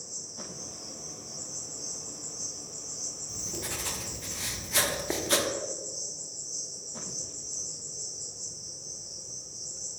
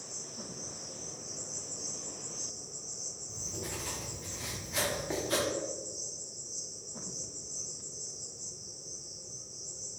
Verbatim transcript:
(no speech)